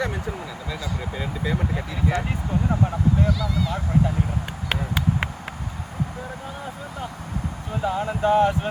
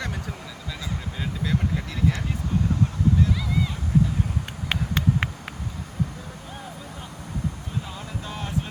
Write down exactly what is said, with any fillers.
Mention பண்ணேன் இந்த மாதிரி நான் ரெண்டு பேமெண்ட் கட்டியிருக்கேன் சர்வீஸ்க்கு வந்து நம்ம நம்ம பேர்லாம் வந்து மார்க் பண்ணி தள்ளிடுறோம். ஆனந்தா